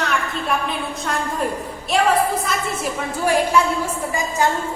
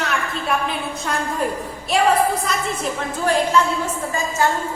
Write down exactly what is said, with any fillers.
આર્થિક આપને નુકસાન થયું એ વસ્તુ સાચી છે, પણ જો એટલા દિવસ કદાચ ચાલુ